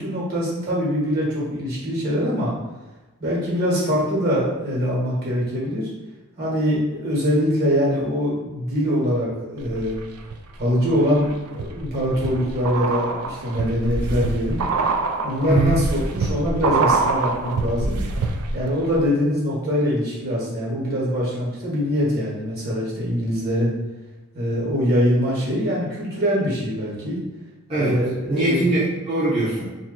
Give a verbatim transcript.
noktası tabii birbiriyle çok ilişkili şeyler ama belki biraz farklı da ele almak gerekebilir. Hani özellikle yani o dil olarak e, kalıcı olan imparatorluklar ya da işte medeniyetler diyelim. Hı Onlar hı. nasıl olmuş ona biraz aslında bakmak lazım. Yani o da dediğiniz noktayla ilişkili aslında. Yani bu biraz başlangıçta bir niyet yani. Mesela işte İngilizlerin e, o yayılma şeyi yani kültürel bir şey belki. Evet. E, Niyeti de doğru diyorsun.